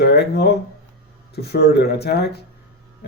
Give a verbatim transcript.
diagonal to further attack,